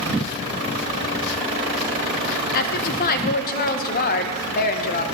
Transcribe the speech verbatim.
At fifty-five, Lord Charles Gerard, Baron Gerard.